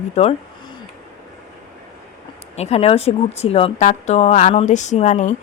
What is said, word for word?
ভিতর। এখানেও সে ঘুরছিল, তার তো আনন্দের সীমা নেই।